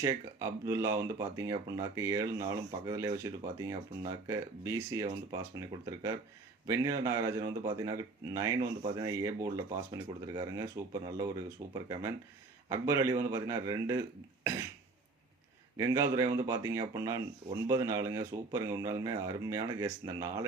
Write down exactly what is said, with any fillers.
ஷேக் அப்துல்லா வந்து பார்த்தீங்க அப்படின்னாக்க ஏழு நாளும் பக்கத்துலேயே வச்சுட்டு பார்த்தீங்க அப்படின்னாக்க பிசியை வந்து பாஸ் பண்ணி கொடுத்துருக்கார். வெண்ணிலா நாகராஜன் வந்து பார்த்தீங்கன்னா நைன் வந்து பார்த்தீங்கன்னா ஏ போர்டில் பாஸ் பண்ணி கொடுத்துருக்காருங்க. சூப்பர், நல்ல ஒரு சூப்பர் கமெண்ட். அக்பர் அலி வந்து பார்த்தீங்கன்னா ரெண்டு. கங்காதுரை வந்து பார்த்தீங்க அப்படின்னா ஒன்பது நாளுங்க. சூப்பருங்க, உண்மையாலுமே அருமையான கெஸ். இந்த நாலு